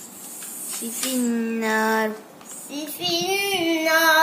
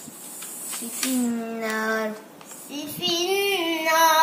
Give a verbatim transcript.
في النار في النار